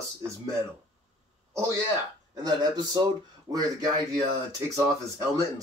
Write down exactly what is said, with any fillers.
is metal. Oh yeah, and that episode where the guy uh, takes off his helmet and